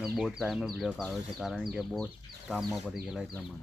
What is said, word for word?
બહુ ટાઈમે બ્લોગ આવ્યો છે કારણ કે બહુ કામમાં પડી ગયેલા એટલા માટે